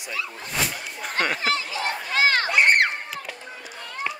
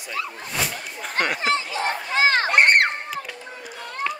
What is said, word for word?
It's like